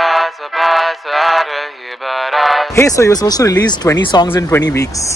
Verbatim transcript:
Hey, so you're supposed to release twenty songs in twenty weeks.